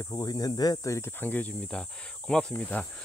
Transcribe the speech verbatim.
보고 있는데 또 이렇게 반겨줍니다. 고맙습니다.